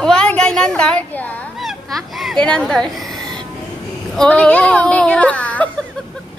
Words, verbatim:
Wah, kay Nandar. Ha? Kay Nandar. Oh.